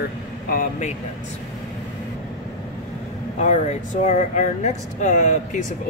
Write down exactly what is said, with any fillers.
uh, maintenance. Alright, so our, our next uh, piece of